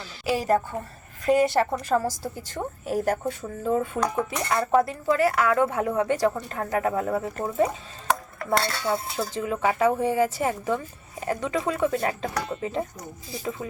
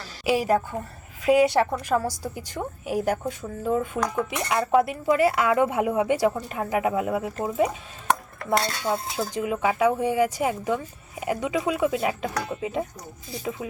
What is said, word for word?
এই দেখো ফ্রেশ এখন সমস্ত কিছু। এই দেখো সুন্দর ফুলকপি। আর কদিন পরে আরও ভালো হবে যখন ঠান্ডাটা ভালোভাবে পড়বে। মায়ের সব সবজিগুলো কাটাও হয়ে গেছে একদম। দুটো ফুলকপি না একটা ফুলকপি, এটা দুটো ফুল